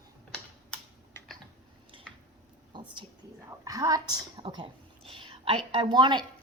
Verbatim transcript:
Let's take these out hot. Okay. I, I want it